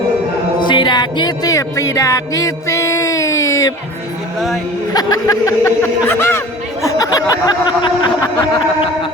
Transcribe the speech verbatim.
สี่ดากยี่สิบสี่ดากยี่สิบเลย